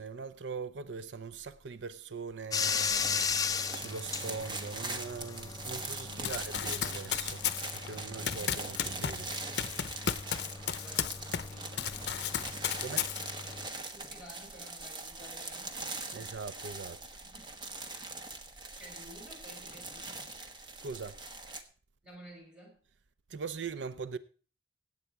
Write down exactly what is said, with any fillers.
È un altro qua dove stanno un sacco di persone sullo sfondo, non, non ti so spiegare bene adesso, perché non me lo ricordo molto bene. Com'è? Esatto, esatto. Scusa. La Mona Lisa? Ti posso dire che mi ha un po' de...